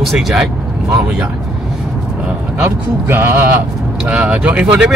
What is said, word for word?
စိတ်ကြိုက်မောင်းလို့ရတယ်အာနောက်တစ်ခုကအာကျွန်တော် infotainment